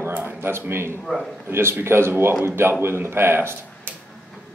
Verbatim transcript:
Right, that's me. Right. Just because of what we've dealt with in the past.